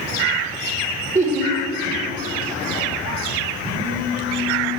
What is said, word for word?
(no speech)